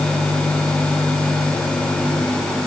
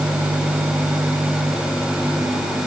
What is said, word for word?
(no speech)